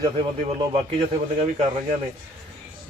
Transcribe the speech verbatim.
ਜਥੇਬੰਦੀ ਵੱਲੋਂ ਬਾਕੀ ਜਥੇਬੰਦੀਆਂ ਵੀ ਕਰ ਰਹੀਆਂ ਨੇ।